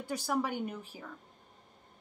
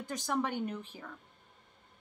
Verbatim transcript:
But there's somebody new here.